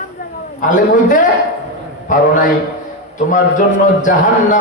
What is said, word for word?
আলেম হইতে পারো নাই, তোমার জন্য জাহান্নাম